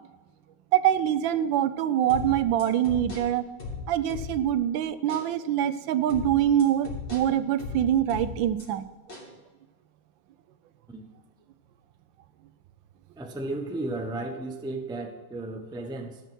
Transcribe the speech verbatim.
that I listened what to what my body needed. I guess a good day now is less about doing more, more about feeling right inside. Absolutely, you are right. You said that uh, presence.